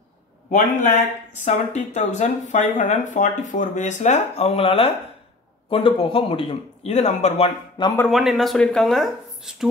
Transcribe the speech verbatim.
one lakh seventy thousand five hundred forty-four பேஸ்ல அவங்களால கொண்டு போக முடியும். இது நம்பர் ஒன். நம்பர் ஒன் என்ன சொல்லியிருக்காங்க?